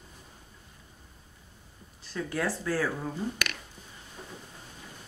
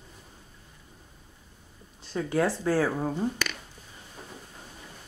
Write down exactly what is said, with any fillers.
It's your guest bedroom.